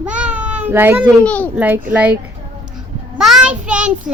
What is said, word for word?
Bye. Like, Like, like. Bye, friends.